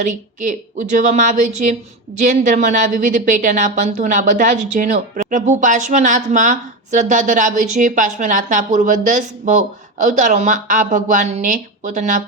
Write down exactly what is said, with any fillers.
તરીકે ઉજવવામાં આવે છે. જૈન ધર્મના વિવિધ પેટાના પંથોના બધા જ જૈનો પ્રભુ પાર્શ્વનાથમાં શ્રદ્ધા ધરાવે છે. પાર્શ્વનાથના પૂર્વ દસ ભવ અવતારોમાં આ ભગવાનને પોતાના